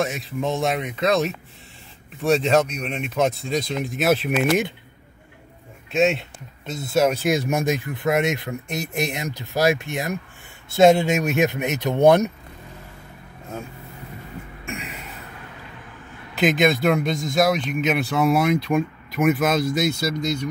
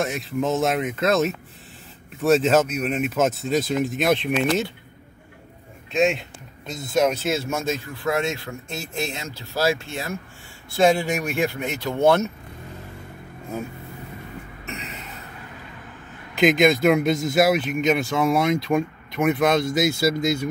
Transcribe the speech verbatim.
Thanks from Mo, Larry, and Curly. Be glad to help you with any parts to this or anything else you may need. Okay, business hours here is Monday through Friday from eight A M to five P M Saturday we're here from eight to one. Um, can't get us during business hours. You can get us online twenty, twenty-five hours a day, seven days a week.